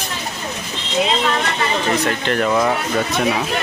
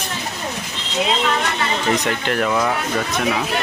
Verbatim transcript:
এই সাইডটা যাওয়া যাচ্ছে না।